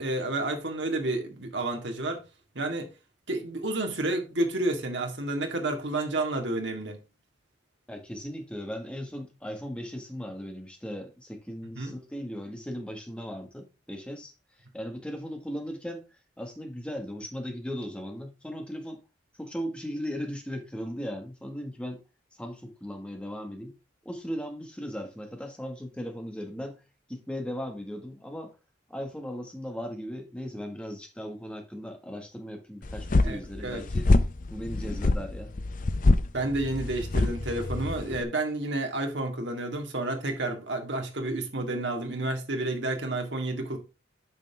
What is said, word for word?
E, ve iPhone'un öyle bir, bir avantajı var. Yani ge- uzun süre götürüyor seni. Aslında ne kadar kullanacağınla da önemli. Ya kesinlikle öyle. Ben en son iPhone beş S'im vardı benim, işte sekizinci Hı? sınıf değildi o. Lisenin başında vardı beş S. Yani bu telefonu kullanırken aslında güzeldi. Hoşuma da gidiyordu o zamanlar. Sonra o telefon çok çabuk bir şekilde yere düştü ve kırıldı yani. Sonra dedim ki ben Samsung kullanmaya devam edeyim. O süreden bu süre zarfına kadar Samsung telefon üzerinden gitmeye devam ediyordum. Ama iPhone alasım da var gibi. Neyse, ben birazcık daha bu konu hakkında araştırma yapayım. Birkaç video Evet, izlerim. evet. Belki bu beni cezbeder ya. Ben de yeni değiştirdim telefonumu. Ee, Ben yine iPhone kullanıyordum. Sonra tekrar başka bir üst modelini aldım. Üniversite bire giderken iPhone yedi